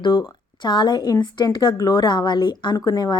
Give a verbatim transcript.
చాలా ఇన్స్టెంట్గా గ్లో రావాలి అనుకునే